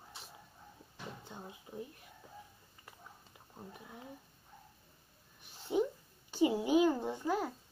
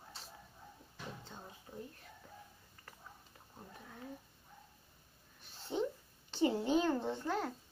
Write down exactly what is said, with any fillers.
botar os dois do contrário. Assim, que lindos, né?